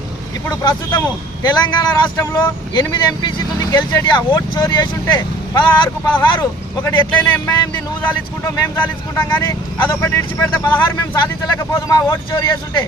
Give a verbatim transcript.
ఇప్పుడు ప్రస్తుతము తెలంగాణ రాష్ట్రంలో ఎనిమిది ఎంపీ సీట్లని గెలిచేటి ఆ ఓటు చోరీ చేసి ఉంటే పదహారుకు పదహారు ఒకటి ఎట్లయినా ఎంఐఎంది నువ్వు సాధించుకుంటావు మేము సాధించుకుంటాం కానీ అదొకటి విడిచిపెడితే పదహారు మేము సాధించలేకపోదు మా ఓటు చోరీ చేసి ఉంటే